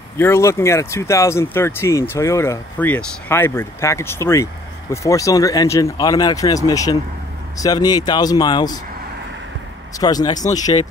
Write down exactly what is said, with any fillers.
You're looking at a two thousand thirteen Toyota Prius Hybrid Package three with four-cylinder engine, automatic transmission, seventy-eight thousand miles. This car's in excellent shape.